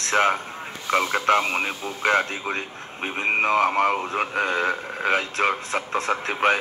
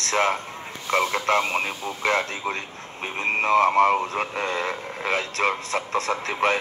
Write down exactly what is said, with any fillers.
কলকাতা মণিপুৰকে আদি কৰি বিভিন্ন আমাৰ ৰাজ্যৰ ছাত্ৰ ছাত্ৰী প্ৰায়